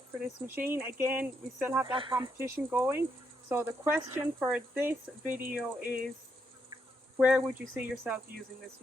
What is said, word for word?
for this machine. Again, we still have that competition going. So the question for this video is, where would you see yourself using this